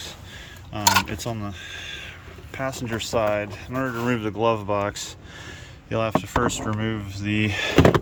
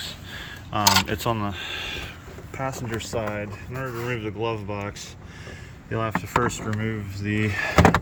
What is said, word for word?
Um, it's on the passenger side. In order to remove the glove box, you'll have to first remove the